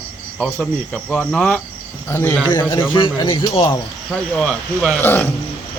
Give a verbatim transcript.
เอาสมีกับก้อนเนาะอันนี้คืออันนี้คืออันนี้คืออ้อใช่อ้อคือว่า